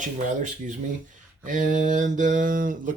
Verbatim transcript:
rather, excuse me, and uh, look